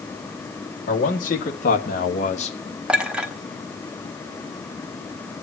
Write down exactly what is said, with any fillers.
Our one secret thought now was...